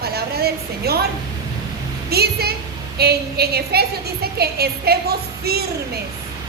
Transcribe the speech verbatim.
Palabra del Señor. Dice, en, en Efesios dice que estemos firmes.